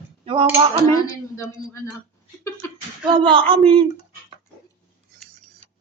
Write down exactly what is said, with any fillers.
Nawawa kami. Dami mong anak. Nawawa kami.